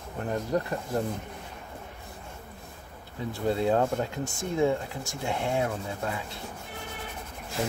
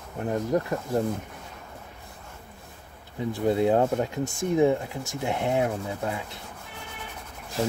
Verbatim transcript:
when I look at them, depends where they are, but I can see the I can see the hair on their back. So